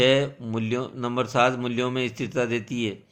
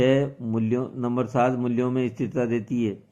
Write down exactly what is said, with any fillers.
यह मूल्यों नंबर सात मूल्यों में स्थिरता देती है।